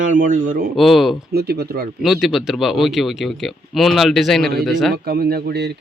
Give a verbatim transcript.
நாலு மாடல் வரும். ஓ நூற்றி பத்து ரூபா நூற்றி பத்து ரூபா ஓகே ஓகே ஓகே மூணு நாலு டிசைன் இருக்குது சார். கம்மியாக கூட இருக்கு.